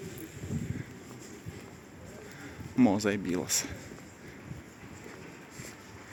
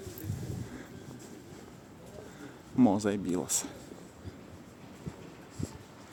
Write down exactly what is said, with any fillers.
Моза і Білоса.